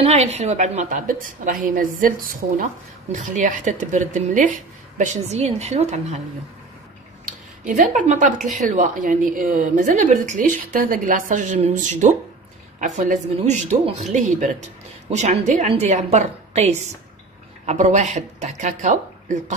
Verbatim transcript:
هاي الحلوه بعد ما طابت راهي مازالت سخونه، نخليها حتى تبرد مليح باش نزين الحلوه تاع نهار اليوم. اذا بعد ما طابت الحلوه يعني آه مازال ما بردتليش حتى هذا كلاصاج لازم نوجدو، عفوا لازم نوجدو ونخليه يبرد. واش عندي؟ عندي عبر قيس، عبر واحد تاع كاكاو